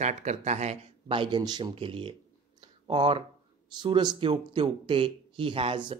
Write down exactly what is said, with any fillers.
Start करता है बाइजेंशियम के लिए। और सूरज के उगते उगते ही हैज़